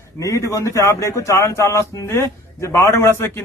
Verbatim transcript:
Neat గా ఉంది. Fabric చాలా చాలా వస్తుంది. బార్డర్ కూడా అసలు